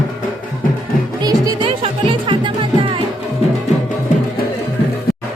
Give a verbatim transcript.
বৃষ্টিতে সকলে ছাতা মাথায়।